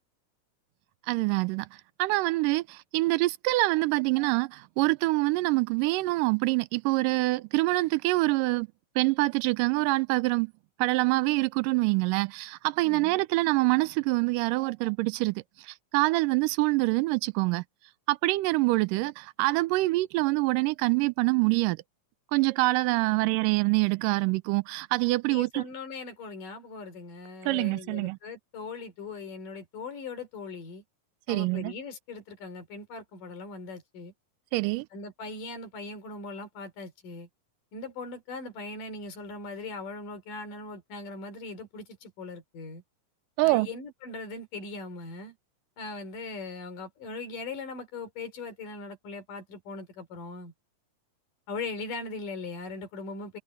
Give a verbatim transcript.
அதுதான், அதுதான். ஆனா வந்து இந்த ரிஸ்க்ல வந்து பார்த்தீங்கன்னா, ஒருத்தவங்க வந்து நமக்கு வேணும் அப்படின்னு இப்போ ஒரு திருமணத்துக்கே ஒரு பெண் பார்த்துட்டு இருக்காங்க. ஒரு ஆண் பார்க்குற படலமாவே இருக்கட்டும்னு வைங்களேன். அப்ப இந்த நேரத்துல நம்ம மனசுக்கு வந்து யாரோ ஒருத்தர பிடிச்சிருது. காதல் வந்து சூழ்ந்துருதுன்னு வச்சுக்கோங்க. அப்படிங்கிற பொழுது, அத போய் வீட்ல வந்து உடனே கன்வே பண்ண முடியாது. கொஞ்சம் கால த வரையறைய வந்து எடுக்க ஆரம்பிக்கும். அது எப்படி நீங்க ஒத்து சொன்னோனே எனக்கு ஒரு ஞாபகம் வருதுங்க. எ சொல்லுங்க, சொல்லுங்க. எனக்கு தோழி தோ என்னுடைய தோழியோட தோழி, அவங்க சரிங்க. பெரிய ரிஸ்க் எடுத்திருக்காங்க. பெண் பார்க்கும் படம்லாம் வந்தாச்சு. சரி. அந்த பையன், அந்த பையன் குடும்பம்லாம் பார்த்தாச்சு. இந்த பொண்ணுக்கு அந்த பையன நீங்க சொல்ற மாதிரி அவளும் நோக்கினா, அண்ணனும் நோக்கினாங்கிற மாதிரி ஏதோ புடிச்சிருச்சு போல இருக்கு. ஓ! அ என்ன பண்றதுன்னு தெரியாம, அ வந்து அவங்க அப் இடையில நமக்கு பேச்சுவார்த்தைலாம் நடக்கும் இல்லையா? பார்த்துட்டு போனதுக்கப்புறம். அவ்வளோ எளிதானது இல்ல இல்லையா? ரெண்டு குடும்பமும்